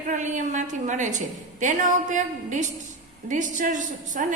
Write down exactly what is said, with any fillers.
પેટ્રોલિયમમાંથી મળે છે. તેનો ઉપયોગ ડિસ્ચર્જ